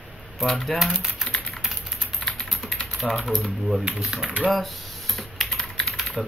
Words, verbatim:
pada tahun dua ribu sembilan belas